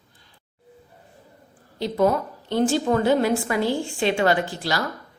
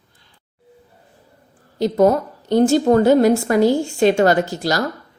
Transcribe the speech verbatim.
இப்போது இஞ்சி பூண்டு மின்ஸ் பண்ணி சேர்த்து வதக்கிக்கலாம்.